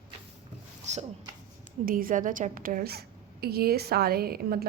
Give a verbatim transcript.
So these are the chapters. ये सारे मतलब